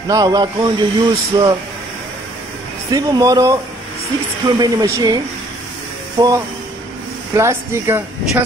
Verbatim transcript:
Now we are going to use uh, Siebel model six crimp printing machine for plastic chest